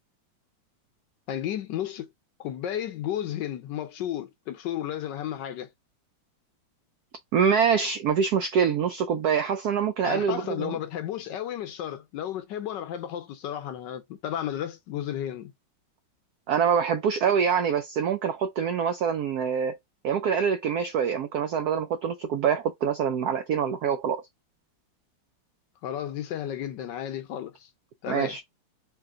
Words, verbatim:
هنجيب نص كوبايه جوز هند مبشور، تبشره لازم، اهم حاجه. ماشي مفيش مشكله، نص كوبايه. حاسس ان انا ممكن على اقلل حسب، لو ما البهارات. بتحبوش قوي مش شرط، لو بتحبه انا بحب احطه الصراحه، انا تبع مدرسه جوز الهند. انا ما بحبوش قوي يعني، بس ممكن احط منه مثلا آه، يعني ممكن اقلل الكميه شويه، ممكن مثلا بدل ما احط نص كوبايه احط مثلا معلقتين ولا حاجه وخلاص. خلاص دي سهله جدا عادي خالص، تمام. ماشي.